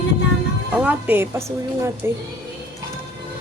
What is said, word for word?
O ate, pasuyo nga ate.